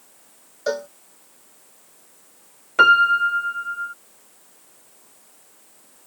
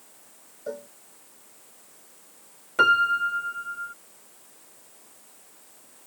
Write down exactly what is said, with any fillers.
(no speech)